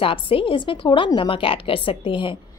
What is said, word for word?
हिसाब से इसमें थोड़ा नमक ऐड कर सकते हैं।